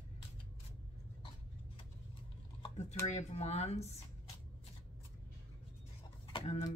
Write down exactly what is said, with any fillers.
the Three of Wands, and the